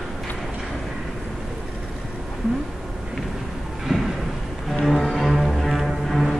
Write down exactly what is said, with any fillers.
Hmm?